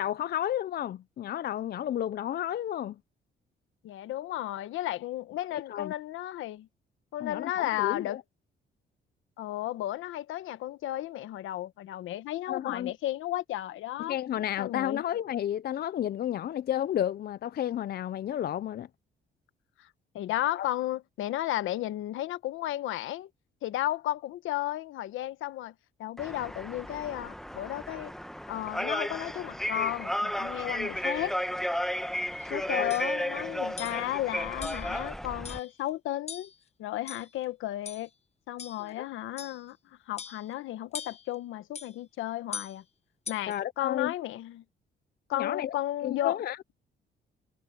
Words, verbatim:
đầu hói hói đúng không, nhỏ đầu nhỏ lùn lùn đầu hói hói đúng không? Dạ đúng rồi, với lại bé Ninh, con Ninh nó thì con Ninh nó là được ờ bữa nó hay tới nhà con chơi với mẹ, hồi đầu hồi đầu mẹ thấy nó hoài, mẹ khen nó quá trời đó. Khen hồi nào tao rồi. Nói mày, tao nói nhìn con nhỏ này chơi không được mà tao khen hồi nào mày nhớ lộn rồi đó. Thì đó, con mẹ nói là mẹ nhìn thấy nó cũng ngoan ngoãn, thì đâu con cũng chơi thời gian xong rồi đâu biết đâu tự nhiên cái uh, bữa đó cái uh, nó có nói chú con ta là con xấu tính rồi hả keo kiệt, xong rồi á hả học hành đó thì không có tập trung mà suốt ngày đi chơi hoài à. Mà Trời con nói mẹ con nhỏ này con vô hả?